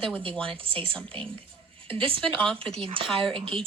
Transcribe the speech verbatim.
They wanted to say something. And this went on for the entire engagement.